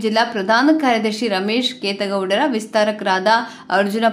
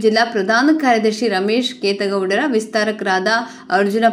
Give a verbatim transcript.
ಜಿಲ್ಲಾ ಪ್ರಧಾನ ಕಾರ್ಯದರ್ಶಿ ರಮೇಶ್ ಕೇತಗೌಡರ, ವಿಸ್ತಾರಕರಾದ ಅರ್ಜುನ